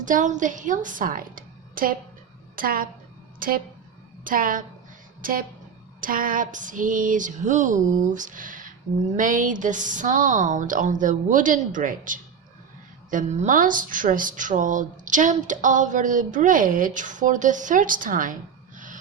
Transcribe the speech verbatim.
down the hillside. Tip, tap, tip, tap, tip, taps his hooves, made the sound on the wooden bridge. The monstrous troll jumped over the bridge for the third time.